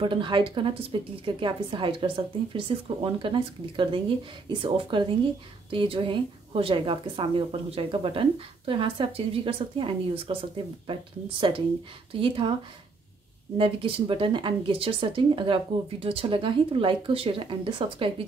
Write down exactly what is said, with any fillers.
Button hide करना है तो उस पर क्लिक करके आप इसे हाइड कर सकते हैं। फिर से इसको ऑन करना है, इसे क्लिक कर देंगे, इसे ऑफ कर देंगे तो ये जो है हो जाएगा, आपके सामने ओपन हो जाएगा बटन। तो यहाँ से आप चेंज भी कर सकते हैं एंड यूज़ कर सकते हैं बटन सेटिंग। तो ये था navigation button and gesture setting. अगर आपको वीडियो अच्छा लगा है तो लाइक को शेयर एंड सब्सक्राइब कीजिए।